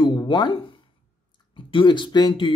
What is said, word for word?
one to explain to you